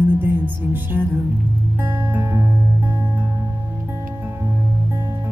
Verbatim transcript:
in a dancing shadow.